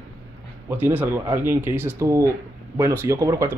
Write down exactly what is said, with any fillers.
¿O tienes algo, alguien que dices tú, bueno, si yo cobro cuatrocientos